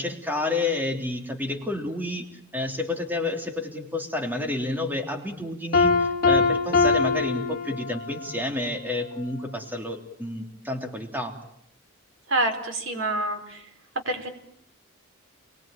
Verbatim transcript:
cercare di capire con lui eh, se, potete se potete impostare magari le nuove abitudini eh, per passare magari un po' più di tempo insieme e comunque passarlo con tanta qualità. Certo, sì, ma ha perfettamente